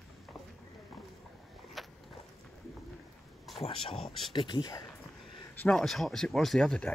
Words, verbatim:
Quite hot, sticky. It's not as hot as it was the other day.